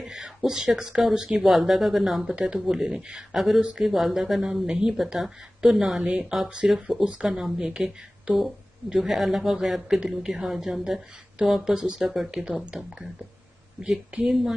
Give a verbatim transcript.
उस शख्स का और उसकी वालदा का अगर नाम पता है तो वो ले लें, अगर उसकी वालदा का नाम नहीं पता तो ना लें, आप सिर्फ उसका नाम लेके, तो जो है अल्लाह का गैब के दिलों के हाल जानता है, तो आप बस उसका पढ़ के तो आप दम कर दो। यकीन